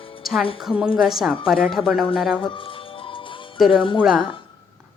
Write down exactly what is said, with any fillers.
छान खमंग असा पराठा बनवणार आहोत. तर मुळा